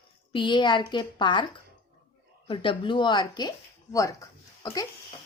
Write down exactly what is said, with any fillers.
P A R K park, or W O R K work. Okay.